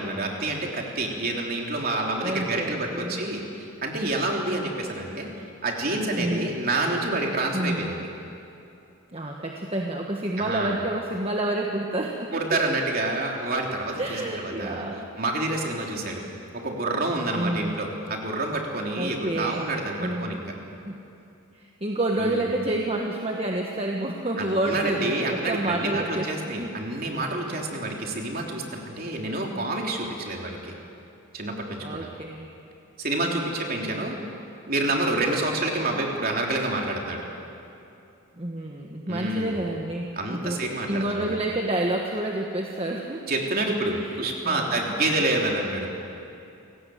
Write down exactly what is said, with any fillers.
అన్నాడు. అత్తి అంటే కత్తి. ఏదన్నా ఇంట్లో మా అమ్మ దగ్గర గరిటెలు పట్టుకొచ్చి అంటే ఎలా ఉంది అని చెప్పేసానంటే ఆ జీన్స్ అనేది నా నుంచి వాడికి ట్రాన్స్ఫర్ అయిపోయింది. ఆ! ఖచ్చితంగా. ఒక సినిమాలో ఎవరికో ఒక సినిమాలో ఎవరే పుడతారు. పుడతారన్నట్టుగా వాడి తర్వాత చూసిన తర్వాత యాహ్! 'మగధీర' సినిమా చూసాడు. ఒక గుర్రం ఉందన్నమాట ఇంట్లో. ఆ గుర్రం పట్టుకొని ఓకే. ఎగురుతా ఉన్నాడు దాన్ని పట్టుకొని ఇంకా. ఇంకొన్ని రోజులైతే హ్మ్. 'జై మహిష్మతి' అనేస్తారేమో వర్డ్స్ అంటున్నాడండి. మొత్తం అంటున్నాడు. అన్ని మాటలు వచ్చేస్తాయి. మాటలొచ్చేస్తాయి. అన్ని మాటలొచ్చేస్తున్నాయి వాడికి. సినిమా చూస్తుంటే నేను కామిక్స్ చూపించలేదు వాడికి. చిన్నప్పటి నుంచి కూడా. ఓకే. సినిమాలు చూపించే పెంచాను. మీరు నమ్మరు రెండు సంవత్సరాలకి మా అబ్బాయి ఇప్పుడు అనర్గళంగా మాట్లాడుతున్నాడు. హ్మ్. మంచిదే హ్మ్. కదండీ. అంత సేపు ఇంకొన్ని మాట్లాడుతున్నాడు. రోజులైతే డైలాగ్స్ కూడా చెప్పేస్తారు. చెప్తున్నాడు ఇప్పుడు 'పుష్ప తగ్గేదే లేదని' అన్నాడు.